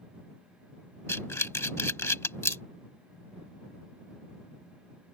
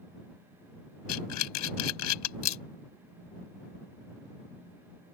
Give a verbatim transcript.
(no speech)